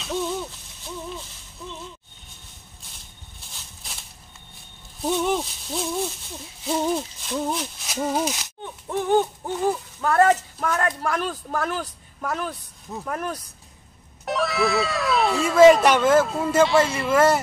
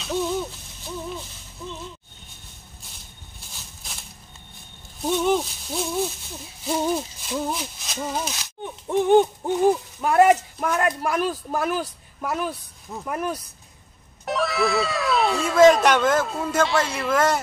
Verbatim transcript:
Oh, oh, oh, oh, oh, oh, oh, महाराज महाराज मानुस मानुस मानुस मानुस ही बेटा वे कुंठे पहिली वे